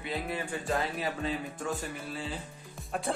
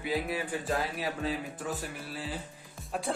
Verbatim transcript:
पियेंगे, फिर जाएंगे अपने मित्रों से मिलने। अच्छा